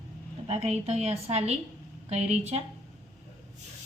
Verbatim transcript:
तर बघा इथं या साली कैरीच्या